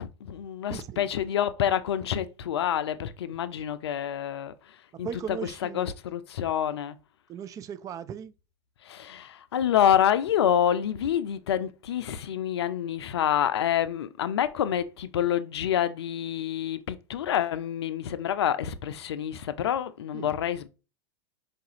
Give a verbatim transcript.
una specie di opera concettuale, perché immagino che Ma in poi tutta questa conosci, costruzione. conosci i suoi quadri? Allora, io li vidi tantissimi anni fa. Ehm, a me come tipologia di pittura mi, mi sembrava espressionista, però non Sì. vorrei